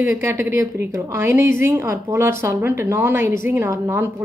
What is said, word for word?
கேட்டகரியாக பிரிக்கிறோம். Ionising R polar solvent, நான் ionising R நான்